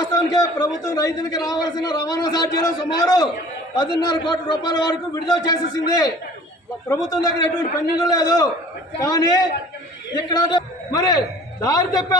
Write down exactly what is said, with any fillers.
ప్రభుత్వం రైతులకు రావాల్సిన రవాణా ఛార్జీలు సుమారు పదిన్నర కోట్ల రూపాయల వరకు విడుదల చేసేసింది. ప్రభుత్వం దగ్గర ఎటువంటి పెండింగ్ లేదు. కానీ ఇక్కడ మరి దారి తప్ప